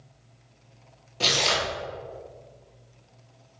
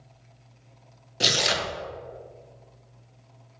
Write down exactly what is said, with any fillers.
(no speech)